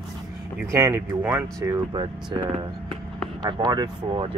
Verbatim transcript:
You can if you want to, but uh, I bought it for the